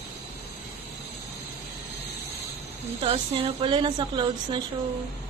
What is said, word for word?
Ang taas niya na pala, nasa clouds na siya.